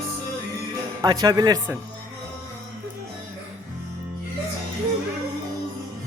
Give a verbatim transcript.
Açabilirsin.